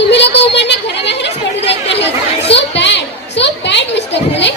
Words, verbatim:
तुम्ही लोक उमरना घराबाहेरच पडू देत नाही. So bad, so bad mister फुले.